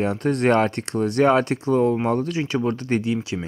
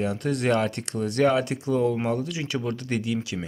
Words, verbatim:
The article. The article olmalıdır çünkü burada dediğim kimi.